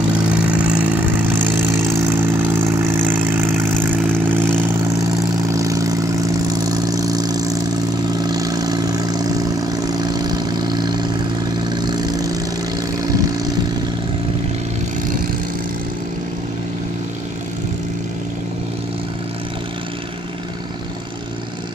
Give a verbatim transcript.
(no speech)